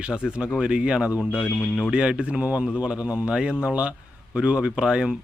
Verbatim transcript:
പരീക്ഷാ സീസണൊക്കെ വരികയാണ്. അതുകൊണ്ട് അതിന് മുന്നോടിയായിട്ട് സിനിമ വന്നത് വളരെ നന്നായി എന്നുള്ള ഒരു അഭിപ്രായം